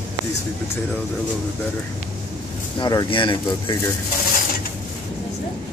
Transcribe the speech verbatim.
These sweet potatoes are a little bit better. Not organic, but bigger.